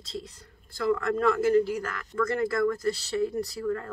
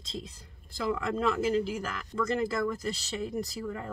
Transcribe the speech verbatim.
teeth. So I'm not going to do that. We're going to go with this shade and see what I like.